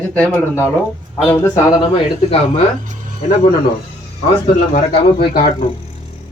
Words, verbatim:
தேமல் இருந்தாலும் அதை வந்து சாதாரணமாக எடுத்துக்காம என்ன பண்ணணும், ஹாஸ்பிட்டலில் மறக்காம போய் காட்டணும்.